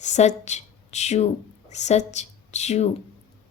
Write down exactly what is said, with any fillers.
सच चू सच चू।